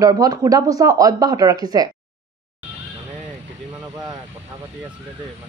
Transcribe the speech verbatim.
দৰ্ভত সোধা পোছা অব্যাহত ৰাখিছে। মানে কেইদিনমানৰ পৰা কথা পাতি আছিলে দেই।